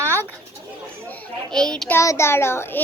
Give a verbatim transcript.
এইটা দাঁড়াও।